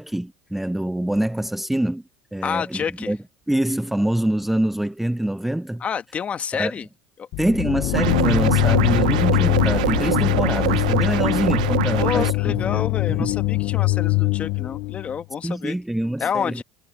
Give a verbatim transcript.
Chuck, né, do boneco assassino. Ah, É, Chuck. isso, famoso nos anos oitenta e noventa. Ah, tem uma série? Eu- Tem, tem uma série que foi lançada em dois mil e vinte, tá? Tem três temporadas. Tá bem legalzinho. Conta a Pô, que história. legal, velho. Eu não sabia que tinha uma série do Chuck, não. Que legal, bom Sim, sim, saber. tem uma É série. aonde?